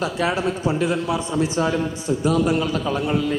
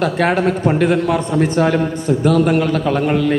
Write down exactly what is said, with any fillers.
academic പണ്ഡിതന്മാർ ശ്രമിച്ചാലും സിദ്ധാന്തങ്ങളുടെ കളങ്ങളിലേക്ക്